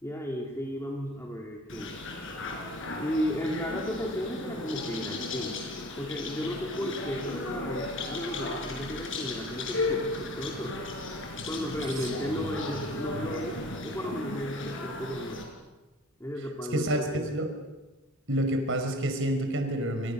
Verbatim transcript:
Y ahí sí vamos a ver qué. Y entrar a situaciones era como que era así. Porque yo no sé por qué cuando realmente no es, no es, o por lo menos es, es que sabes que lo, lo que pasa es que siento que anteriormente